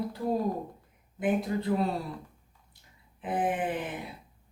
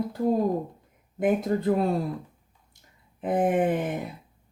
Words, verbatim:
muito dentro de um... É,